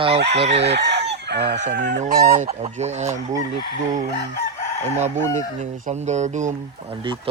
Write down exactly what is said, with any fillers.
Karet, uh, Sanino White, A J M, Bullet Doom, ay mga bullet ni Thunder Doom andito.